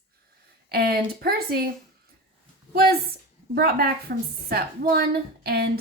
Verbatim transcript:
And Percy was brought back from set one, and